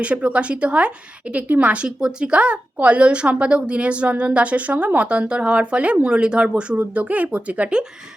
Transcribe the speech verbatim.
এসে প্রকাশিত হয়। এটি একটি মাসিক পত্রিকা। কল্লোল সম্পাদক দীনেশ রঞ্জন দাসের সঙ্গে মতান্তর হওয়ার ফলে মুরলীধর বসুর উদ্যোগে এই পত্রিকাটি